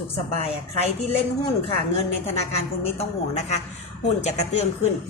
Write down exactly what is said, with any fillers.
สุขสบายอ่ะใครที่เล่นหุ้นค่ะเงินในธนาคารคุณไม่ต้องห่วงนะคะหุ้นจะกระเตื้องขึ้น